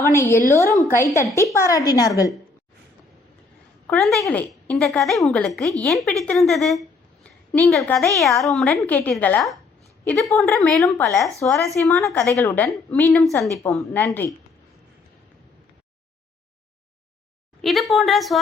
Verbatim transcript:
அவனை எல்லோரும் கைதட்டி பாராட்டினார்கள். குழந்தைகளே, இந்த கதை உங்களுக்கு ஏன் பிடித்திருந்தது? நீங்கள் கதையை ஆர்வமுடன் கேட்டீர்களா? இது போன்ற மேலும் பல சுவாரஸ்யமான கதைகளுடன் மீண்டும் சந்திப்போம். நன்றி. இது போன்ற